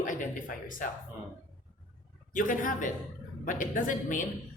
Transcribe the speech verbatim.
identify yourself. Mm. You can have it, but it doesn't mean